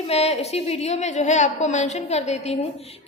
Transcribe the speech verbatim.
मैं इसी वीडियो में जो है आपको मेंशन कर देती हूँ